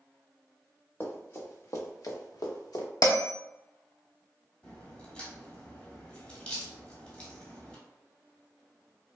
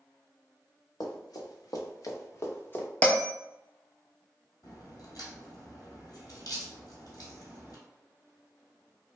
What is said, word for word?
(no speech)